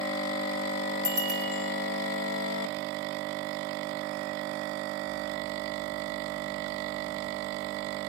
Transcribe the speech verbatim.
(no speech)